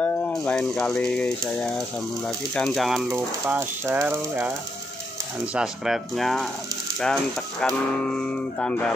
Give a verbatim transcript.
Lain kali saya sambung lagi, dan jangan lupa share ya, dan subscribe-nya, dan tekan tanda